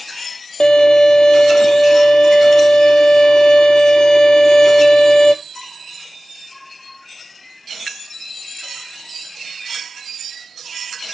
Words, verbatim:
(no speech)